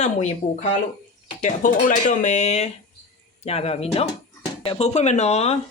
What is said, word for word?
မွေပူခါလို့ကဲအဖိုးအုပ်လိုက်တော့မယ်ရပါပြီနော်ကဲအဖိုးဖွင့်မယ်နော်